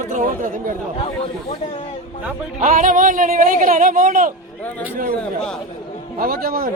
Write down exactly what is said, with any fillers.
நான் போயிட்டு